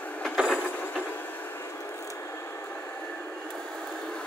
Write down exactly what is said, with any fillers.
(no speech)